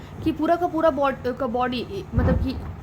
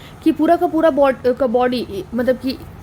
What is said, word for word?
कि पूरा का पूरा बॉडी मतलब कि